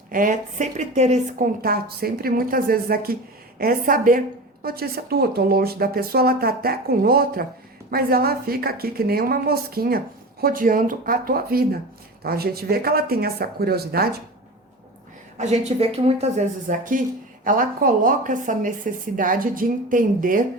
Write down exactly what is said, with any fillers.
É sempre ter esse contato, sempre, muitas vezes aqui, é saber notícia tua. Tô longe da pessoa, ela tá até com outra, mas ela fica aqui que nem uma mosquinha rodeando a tua vida. Então, a gente vê que ela tem essa curiosidade, a gente vê que muitas vezes aqui, ela coloca essa necessidade de entender